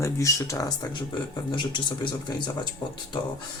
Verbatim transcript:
najbliższy czas, tak żeby pewne rzeczy sobie zorganizować pod to,